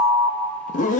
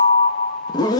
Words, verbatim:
(no speech)